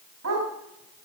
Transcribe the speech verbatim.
(no speech)